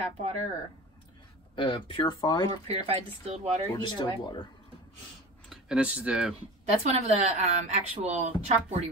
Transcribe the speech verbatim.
Tap water or uh, purified or purified distilled water or distilled way. water. And this is the that's one of the um, actual chalkboardy